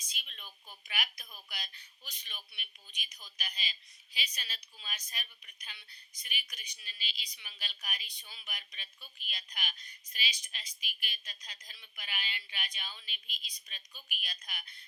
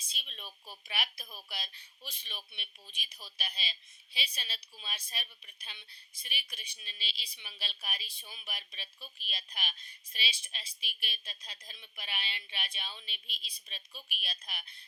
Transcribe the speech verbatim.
शिवलोक को प्राप्त होकर उस लोक में पूजित होता है। हे सनत कुमार, सर्वप्रथम श्री कृष्ण ने इस मंगलकारी सोमवार व्रत को किया था। श्रेष्ठ आस्तिक तथा धर्मपरायण राजाओं ने भी इस व्रत को किया था।